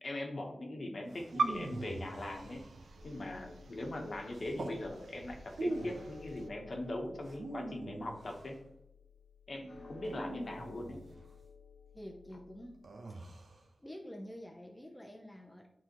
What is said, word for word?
em em bỏ những cái gì mà em thích để em về nhà làm ấy. Nhưng mà nếu mà làm như thế thì bây giờ em lại tập liên tiếp những cái gì mà em phấn đấu trong cái quá trình mà em học tập ấy, em không biết làm như nào luôn ấy. Thiệt chị cũng biết là như vậy, biết là em làm ở